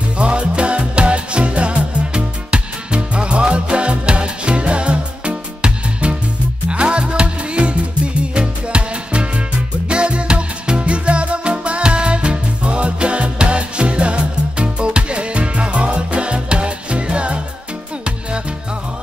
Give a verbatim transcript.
all-time bachelor, a all-time bachelor. I don't need to be unkind, but getting hooked is out of my mind. All-time bachelor, oh yeah, a all-time bachelor.